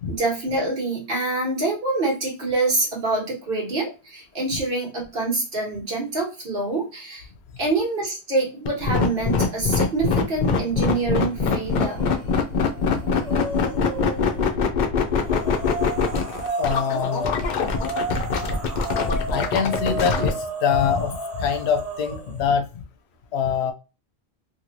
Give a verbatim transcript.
Definitely, and they were meticulous about the gradient, ensuring a constant, gentle flow. Any mistake would have meant a significant engineering failure. Uh, I can see that it's the kind of thing that uh,